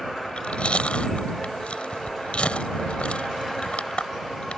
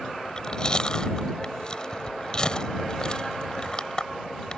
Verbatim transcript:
(no speech)